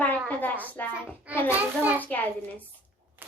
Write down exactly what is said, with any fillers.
Arkadaşlar kanalımıza hoş geldiniz.